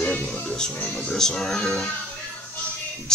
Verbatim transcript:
struggling with this one, but this one right here.